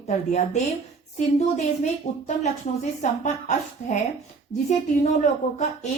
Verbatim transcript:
उत्तर दिया। देव सिंधु देश में एक उत्तम लक्षणों से संपन्न अश्व है जिसे तीनों लोगों का एक